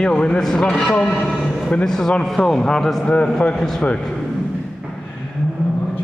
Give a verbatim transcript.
Neil, when this is on film, when this is on film, how does the focus work?